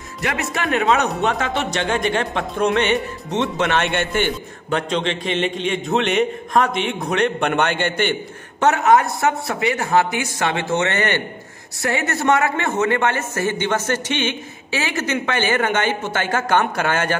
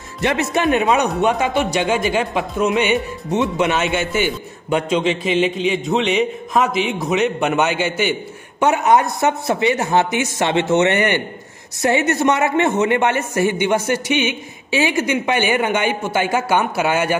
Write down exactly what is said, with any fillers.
जब इसका निर्माण हुआ था तो जगह जगह पत्थरों में भूत बनाए गए थे। बच्चों के खेलने के लिए झूले, हाथी, घोड़े बनवाए गए थे, पर आज सब सफेद हाथी साबित हो रहे हैं। शहीद स्मारक में होने वाले शहीद दिवस से ठीक एक दिन पहले रंगाई पुताई का काम कराया जाता